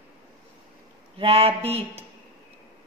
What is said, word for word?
rabbit,